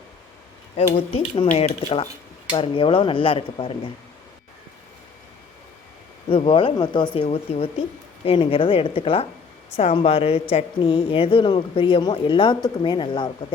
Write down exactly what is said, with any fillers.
ஊற்றி நம்ம எடுத்துக்கலாம். பாருங்கள் எவ்வளோ நல்லா இருக்குது பாருங்கள். இதுபோல் நம்ம தோசையை ஊற்றி ஊற்றி வேணுங்கிறத எடுத்துக்கலாம். சாம்பார், சட்னி எது நமக்கு பிரியமோ எல்லாத்துக்குமே நல்லாயிருக்கும்.